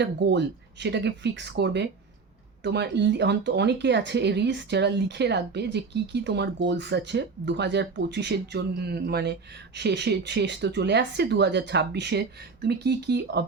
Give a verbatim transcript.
একটা গোল সেটাকে ফিক্স করবে। তোমার অনেকে আছে এরিস যারা লিখে রাখবে যে কি কি তোমার গোলস আছে দু হাজার পঁচিশের জন্য, মানে শেষে শেষ তো চলে আসছে, দু হাজার ছাব্বিশে তুমি কি কি